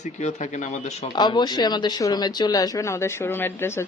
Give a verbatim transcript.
কেউ থাকেন আমাদের শপে, অবশ্যই আমাদের শোরুমে চলে আসবেন। আমাদের শোরুম অ্যাড্রেস